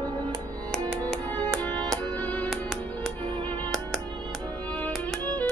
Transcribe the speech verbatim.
(no speech)